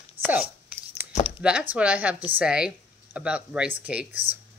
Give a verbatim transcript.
So, that's what I have to say about rice cakes.